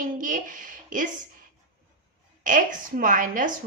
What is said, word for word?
इस x minus